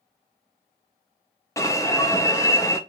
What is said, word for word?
(no speech)